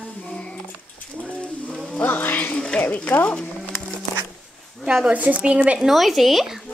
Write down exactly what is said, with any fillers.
Oh, there we go. Doggo's just being a bit noisy.